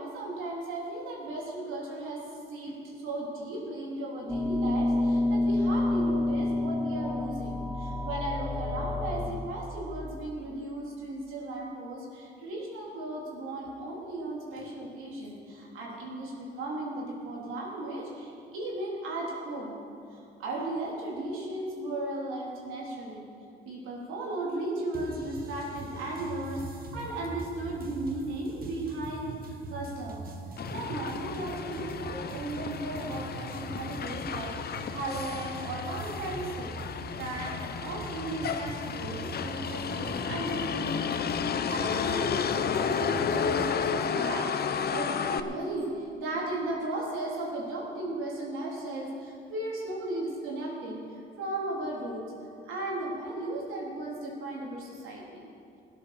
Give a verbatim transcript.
Sometimes I feel that Western culture has seeped so deeply into our daily lives that we hardly notice what we are losing. When I look around, I see festivals being reduced to Instagram posts, traditional clothes worn only on special occasions, and English becoming the default language even at home. Earlier, traditions were lived naturally. People followed rituals, respected elders, and understood the meaning behind customs. But now, many people only hear about fashion holidays like Halloween or Valentine's Day, that all English festivals I worry that in the process of adopting Western lifestyles, we are slowly disconnecting from our roots and the values that once defined our society.